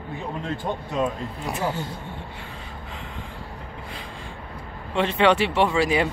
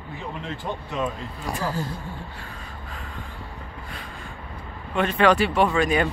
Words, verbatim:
We got my new top dirty for the rust. What did you feel? I didn't bother in the end.